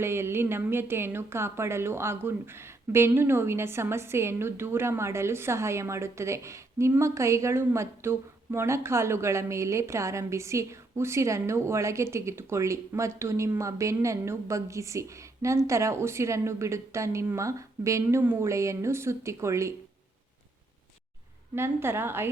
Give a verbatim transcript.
ಯಲ್ಲಿ ನಮ್ಯತೆಯನ್ನು ಕಾಪಾಡಲು ಹಾಗೂ ಬೆನ್ನು ನೋವಿನ ಸಮಸ್ಯೆಯನ್ನು ದೂರ ಮಾಡಲು ಸಹಾಯ ಮಾಡುತ್ತದೆ. ನಿಮ್ಮ ಕೈಗಳು ಮತ್ತು ಮೊಣಕಾಲುಗಳ ಮೇಲೆ ಪ್ರಾರಂಭಿಸಿ ಉಸಿರನ್ನು ಒಳಗೆ ತೆಗೆದುಕೊಳ್ಳಿ ಮತ್ತು ನಿಮ್ಮ ಬೆನ್ನನ್ನು ಬಗ್ಗಿಸಿ. ನಂತರ ಉಸಿರನ್ನು ಬಿಡುತ್ತಾ ನಿಮ್ಮ ಬೆನ್ನು ಮೂಳೆಯನ್ನು ಸುತ್ತಿಕೊಳ್ಳಿ. ನಂತರ